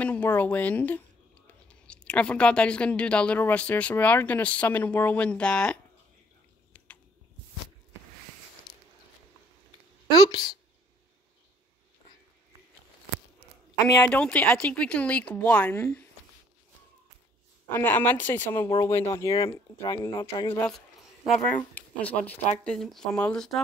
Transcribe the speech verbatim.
Whirlwind. I forgot that he's going to do that little rush there, so we are going to summon Whirlwind that. Oops. I mean, I don't think, I think we can leak one. I mean, I might say summon Whirlwind on here. Dragon, not Dragon's Breath. Whatever. I just got distracted from all this stuff.